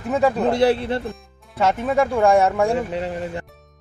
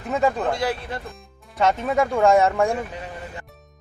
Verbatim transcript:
में दर्द हो रहा है, जाएगी इधर तो छाती में दर्द हो रहा है यार। मजा नहीं